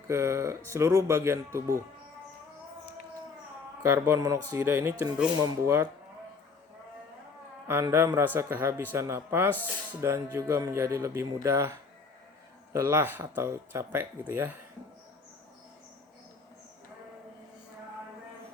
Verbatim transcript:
ke seluruh bagian tubuh. Karbon monoksida ini cenderung membuat Anda merasa kehabisan napas dan juga menjadi lebih mudah lelah atau capek gitu ya.